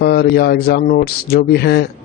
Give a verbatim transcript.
पर या exam notes जो भी हैं